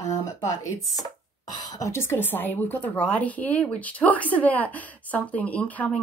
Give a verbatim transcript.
Um, but it's, oh, I'm just got to say, we've got the rider here, which talks about something incoming